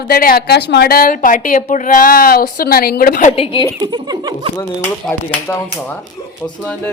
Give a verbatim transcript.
Birthday Akash model party ఎప్పుడు రా? వస్తున్నా నేను కూడా పార్టీకి. వస్తున్నా నేను కూడా పార్టీకి. అంతా అవసరమా? వస్తున్నా అంటే